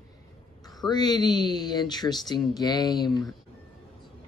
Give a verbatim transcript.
Pretty interesting game.